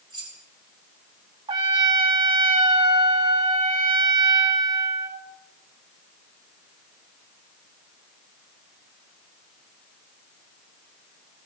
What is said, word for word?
(no speech)